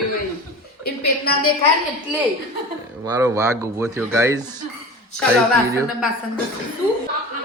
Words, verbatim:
એમ પેટ ના દેખાય ને એટલે મારો વાઘ ઉભો થયો ગાઈઝ. ચાલો હવે બાસન